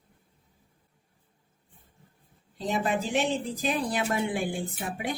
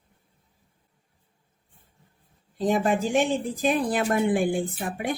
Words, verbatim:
અહીંયા ભાજી લઈ લીધી છે, અહીંયા બન લઈ લઈશું આપણે.